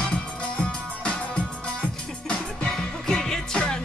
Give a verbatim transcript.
Okay, your turn.